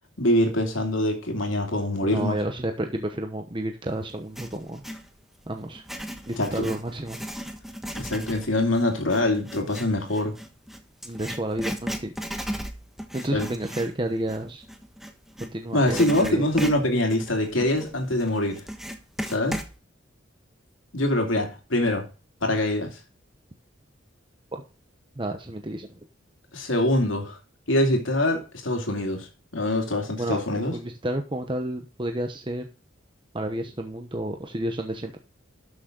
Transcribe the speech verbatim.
vivir pensando de que mañana podemos morirnos. No, ya lo sé, pero yo prefiero mo- vivir cada segundo como, vamos, disfrutarlo al máximo. Exacto, encima es más natural, te lo pasas mejor. De eso a la vida fácil. Entonces, venga, ¿qué, qué harías? Continúa. Vale, sí, vamos, vamos a hacer una pequeña lista de qué harías antes de morir, ¿sabes? Yo creo, mira, primero, paracaídas. Nada, se me tiriza. Segundo, ir a visitar Estados Unidos. Me gusta bastante Bueno, Estados Unidos. visitar como tal podría ser maravillas del mundo o sitios donde siempre